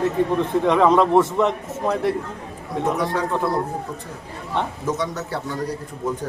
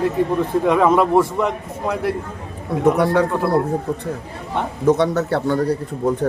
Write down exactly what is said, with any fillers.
কি পরিস্থিতি হবে আমরা বসবো এক সময় দেখব। দোকানদার কথা অভিযোগ করছে? হ্যাঁ, দোকানদার কি আপনাদেরকে কিছু বলছে?